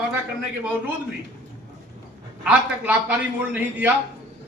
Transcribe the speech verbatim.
वादा करने के बावजूद भी आज तक लाभकारी मूल्य नहीं दिया।